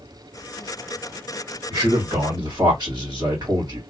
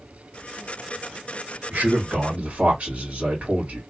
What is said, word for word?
You should have gone to the foxes as I told you.